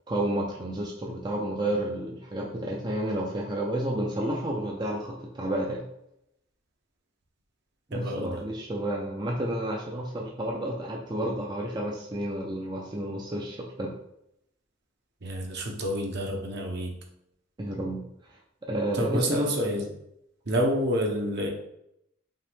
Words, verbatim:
مقاومة ترانزستور بتاعه، بنغير الحاجات بتاعتها يعني لو فيها حاجة بايظة وبنصلحها وبنوديها لخط التعبئة تاني. يا بس نهار هو أبيض. دي الشغلانة عامة. أنا عشان أوصل الحوار ده قعدت برضه حوالي خمس سنين ولا أربع سنين ونص في الشغل. يا ده شوط طويل، ده ربنا يقويك. يا رب. آه طب اسأل. مثلا سؤال، لو